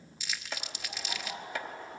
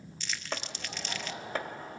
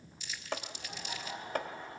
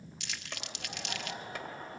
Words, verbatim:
(no speech)